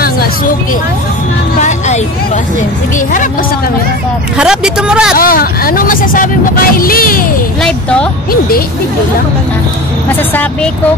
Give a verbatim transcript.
Nga suki. Pa ay, pasin. Sige, harap ko sa camera. Harap dito, Murat. Oh, ano masasabi mo kay Lee? Live to? Hindi, video lang. Ah, masasabi ko